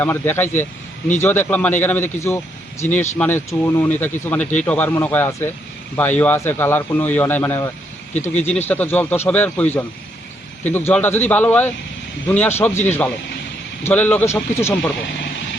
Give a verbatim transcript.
আমার দেখাইছে, নিজেও দেখলাম মানে এখানে মধ্যে কিছু জিনিস মানে চুন উন এটা কিছু মানে ডেট ওভার মনে করা আছে বা ইয়ে আছে, কালার কোনো ইয়ে নাই মানে, কিন্তু কি জিনিসটা তো জল তো সবের প্রয়োজন, কিন্তু জলটা যদি ভালো হয় দুনিয়ার সব জিনিস ভালো, জলের লগে সব কিছু সম্পর্ক।